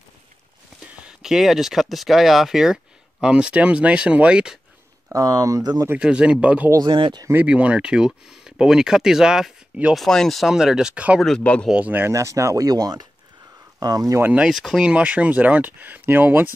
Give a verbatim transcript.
Okay, I just cut this guy off here. Um, the stem's nice and white. Um, doesn't look like there's any bug holes in it. Maybe one or two. But when you cut these off, you'll find some that are just covered with bug holes in there, and that's not what you want. Um, you want nice, clean mushrooms that aren't, you know, once